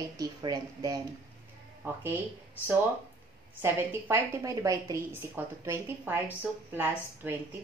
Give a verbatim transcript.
different then. Okay? So, seventy-five divided by three is equal to twenty-five. So, plus twenty-five.